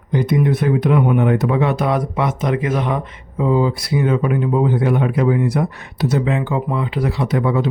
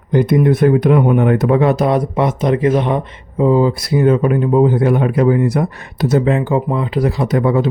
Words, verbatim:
हे तीन दिवसात वितरण होणार आहे. तर बघा आता आज पाच तारखेचा हा स्क्रीन रेकॉर्डिंग बघू शकता लाडक्या बहिणीचा. त्यांचं बँक ऑफ महाराष्ट्राचं खातं आहे बघा.